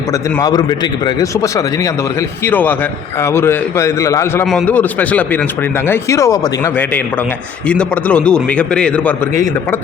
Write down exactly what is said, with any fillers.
படத்தின் மாபெரும் வெற்றிக்கு பிறகு சூப்பர் ஸ்டார் ரஜினிகாந்த் அவர்கள் ஹீரோவாக ஒரு இப்போ இதில் லால் சலாம் வந்து ஒரு ஸ்பெஷல் அப்பியரன்ஸ் பண்ணியிருந்தாங்க. ஹீரோவாக பார்த்தீங்கன்னா வேட்டையன் படங்க. இந்த படத்தில் வந்து ஒரு மிகப்பெரிய எதிர்பார்ப்பு இருக்குது. இந்த படத்தை